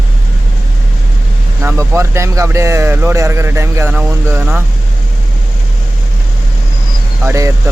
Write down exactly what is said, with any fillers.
நம்ம போகிற டைமுக்கு அப்படியே லோடு இறக்குற டைமுக்கு எதனா ஊந்துதுன்னா அப்படியே எடுத்து